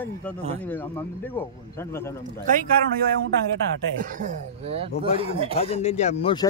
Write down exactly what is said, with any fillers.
कई कारण हो ऊँटा रेटा हटे